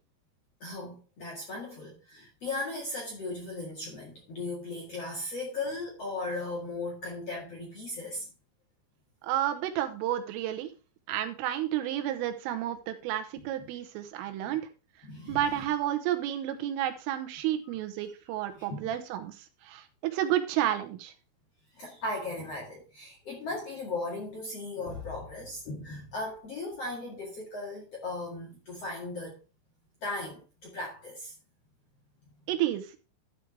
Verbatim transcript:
Oh, that's wonderful. Piano is such a beautiful instrument. Do you play classical or uh, more contemporary pieces? A bit of both, really. I'm trying to revisit some of the classical pieces I learned, but I have also been looking at some sheet music for popular songs. It's a good challenge. I can imagine. It must be rewarding to see your progress. Uh, do you find it difficult um, to find the time to practice? It is.